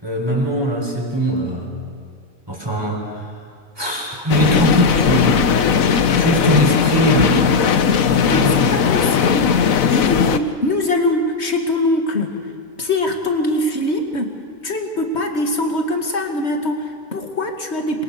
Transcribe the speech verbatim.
Euh, maman, là, c'est bon, là. Enfin, il est trop petit. Juste ton esprit, Aujourd'hui, nous allons chez ton oncle Pierre Tanguy Philippe. Tu ne peux pas descendre comme ça. Non mais attends, pourquoi tu as des